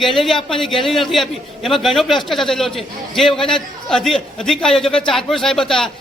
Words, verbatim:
Gallery આપવાની gallery નથી આપી, એમાં ઘણો ભ્રષ્ટાચાર થયેલો છે. જે વખતના અધિકારીઓ જો કે ચારપોર સાહેબ હતા